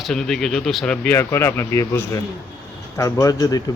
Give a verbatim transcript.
যদি কেউ যৌতুক ছাড়া বিয়ে করে আপনি বিয়ে বুঝবেন, তার বয়স যদি একটু